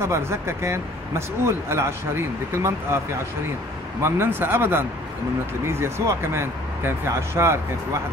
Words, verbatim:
يعتبر زكا كان مسؤول العشارين بكل منطقة في عشارين، وما بننسى أبدا إنه من تلاميذ يسوع كمان كان في عشار، كان في واحد